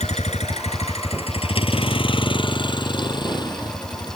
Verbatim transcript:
(no speech)